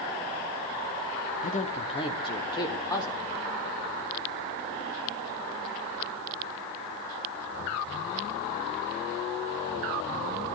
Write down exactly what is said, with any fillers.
I don't complain, it's your favorite puzzle.